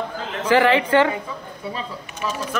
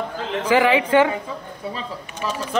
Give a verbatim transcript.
sir right sir